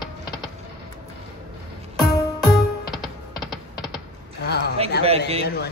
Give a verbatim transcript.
Oh, thank you, Bad King.